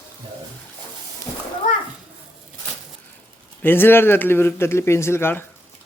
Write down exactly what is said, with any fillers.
Pencil काढ त्यातली विरुद्ध त्यातली पेन्सिल काढ.